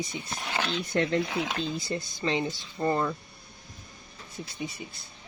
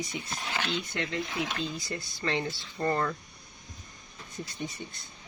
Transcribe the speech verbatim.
sixty, seventy pieces minus four, sixty-six.